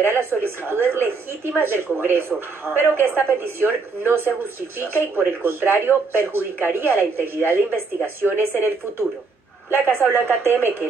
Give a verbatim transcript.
a las solicitudes legítimas del Congreso, pero que esta petición no se justifica y por el contrario perjudicaría la integridad de investigaciones en el futuro. La Casa Blanca teme que